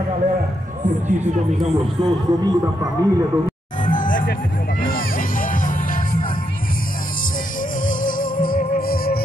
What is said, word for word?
Galera, curtir esse domingão gostoso, domingo da família, domingo.